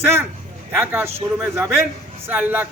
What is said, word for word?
ঢাকা শোরুমে যাবেন চার লাখ